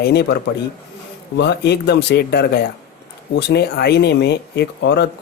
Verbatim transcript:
आईने पर पड़ी। वह एकदम से डर गया। उसने आईने में एक औरत